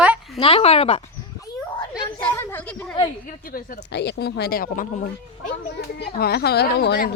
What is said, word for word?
নাই হোৱা ৰবা এই একো নহয় দে অকণমান সময় হয়